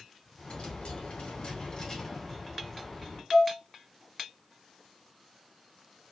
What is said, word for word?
(no speech)